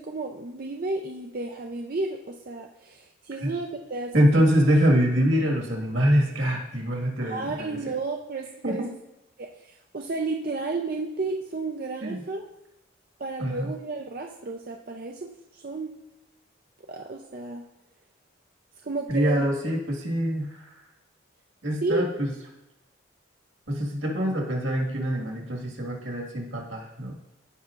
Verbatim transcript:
como vive y deja vivir, o sea, si eso es lo que te hace Entonces feliz. deja vivir a los animales, Kat, igual no te Ay, decía. no, pero es pero eso es que, o sea, literalmente son granjas para luego Ajá. ir al rastro, o sea, para eso son, ah, o sea, es como que no, Criado, sí, pues sí. Está, sí, pues, o sea, si te pones a pensar en que un animalito así se va a quedar sin papá, ¿no?